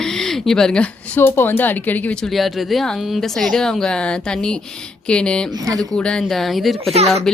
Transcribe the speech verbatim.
இங்கே பாருங்கள் சோப்பை வந்து அடிக்கடிக்கு வச்சு விளையாடுறது. அந்த சைடு அவங்க தண்ணி கேனு அது கூட இந்த இது இருக்குது பார்த்தீங்களா